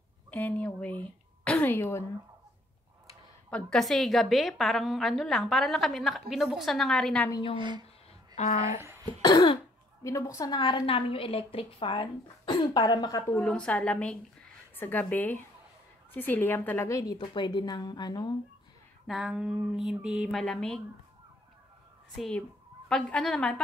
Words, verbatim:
Anyway, yun. Pag kasi gabi, parang ano lang, para lang kami, na, binubuksan na nga rin namin yung, uh, binubuksan na nga rin namin yung electric fan para makatulong sa lamig sa gabi. Si Liam talaga, dito pwede ng, ano, ng hindi malamig. Kasi, pag ano naman,